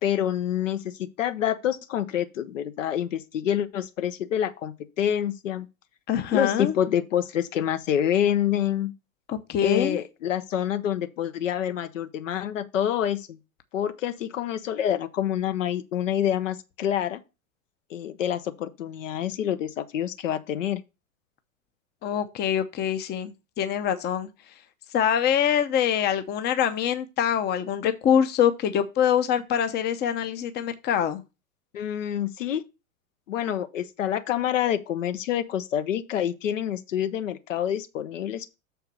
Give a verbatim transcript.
pero necesita datos concretos, ¿verdad? Investigue los precios de la competencia, los Ajá, tipos de postres que más se venden, ok. eh, las zonas donde podría haber mayor demanda, todo eso, porque así con eso le dará como una, mai- una idea más clara eh, de las oportunidades y los desafíos que va a tener. Okey, okey, sí, tienes razón. ¿Sabe de alguna herramienta o algún recurso que yo pueda usar para hacer ese análisis de mercado? Mm, sí, bueno, está la Cámara de Comercio de Costa Rica y tienen estudios de mercado disponibles